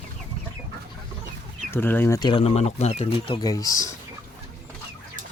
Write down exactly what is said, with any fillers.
Ito na lang yung natira na manok natin dito guys.